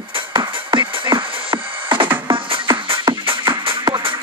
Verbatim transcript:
(no speech)